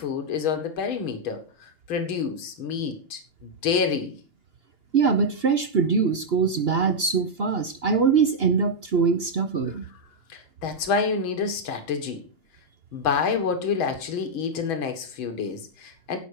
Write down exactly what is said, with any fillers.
food is on the perimeter: produce, meat, dairy. Yeah, but fresh produce goes bad so fast. I always end up throwing stuff away. That's why you need a strategy. Buy what you'll actually eat in the next few days and